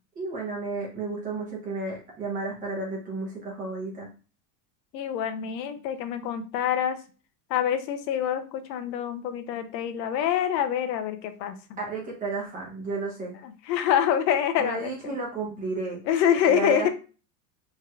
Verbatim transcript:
Y bueno, me, me gustó mucho que me llamaras para hablar de tu música favorita. Igualmente, que me contaras, a ver si sigo escuchando un poquito de Taylor, a ver, a ver, a ver qué pasa. Haré que te haga fan, yo lo sé. A ver, Lo a he ver. dicho y lo cumpliré. Ya, ya.